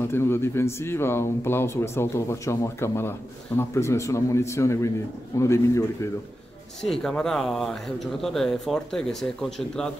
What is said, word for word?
La tenuta difensiva, un plauso, questa volta lo facciamo a Camara, non ha preso nessuna ammonizione, quindi uno dei migliori credo. Sì, Camara è un giocatore forte che si è concentrato